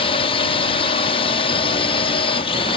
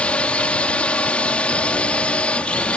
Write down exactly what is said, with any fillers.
(no speech)